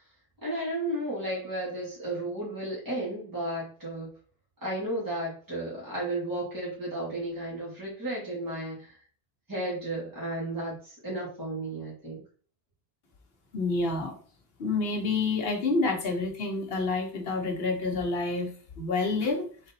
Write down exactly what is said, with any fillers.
And I don't know like where this uh, road will end, but uh, I know that uh, I will walk it without any kind of regret in my head, uh, and that's enough for me, I think. Yeah, maybe I think that's everything. A life without regret is a life well lived.